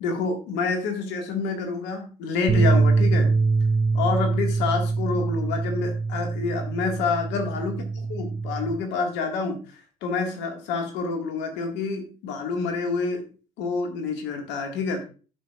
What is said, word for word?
देखो, मैं ऐसे सिचुएशन में करूँगा, लेट जाऊँगा, ठीक है? और अपनी साँस को रोक लूँगा। जब मैं अ, या मैं सा अगर भालू के पास हूँ, भालू के पास ज़्यादा हूँ, तो मैं सा साँस को रोक लूँगा, क्योंकि भालू मरे हुए को नहीं छेड़ता है, ठीक है?